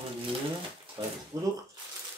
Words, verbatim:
One here, but look.